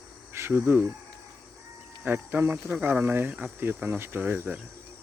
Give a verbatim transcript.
শুধু একটা মাত্র কারণে আত্মীয়তা নষ্ট হয়ে যায়।